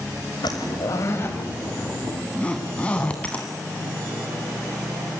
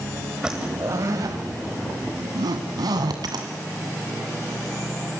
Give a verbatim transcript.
(no speech)